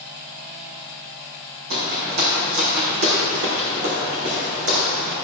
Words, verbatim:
(no speech)